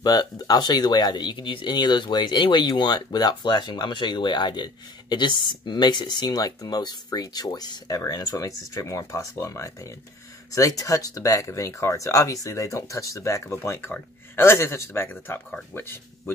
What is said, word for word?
But I'll show you the way I did. You can use any of those ways, any way you want without flashing. I'm going to show you the way I did. It just makes it seem like the most free choice ever, and that's what makes this trick more impossible in my opinion. So they touch the back of any card. So obviously they don't touch the back of a blank card. Unless they touch the back of the top card, which would